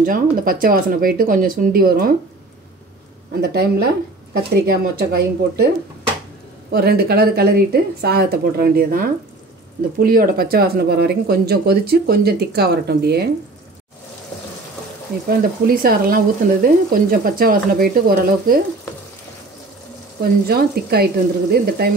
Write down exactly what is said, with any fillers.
கொஞ்சம் இந்த பச்சை வாசனை போயிட்டு கொஞ்சம் சுண்டி வரும். அந்த டைமில் கத்திரிக்காய் மொச்சக்காயும் போட்டு ஒரு ரெண்டு கலர் கிளறிட்டு சாதத்தை போட்டுற வேண்டியதுதான். இந்த புளியோட பச்சை வாசனை போகிற வரைக்கும் கொஞ்சம் கொதித்து கொஞ்சம் திக்காக வரட்டும். அப்படியே இப்போ இந்த புளி சாரெல்லாம் ஊற்றுனது கொஞ்சம் பச்சை வாசனை போயிட்டு ஓரளவுக்கு கொஞ்சம் திக்காகிட்டு வந்துருக்குது. இந்த டைம்